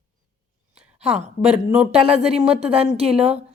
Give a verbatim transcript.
हां, बरं नोटाला जरी मतदान केलं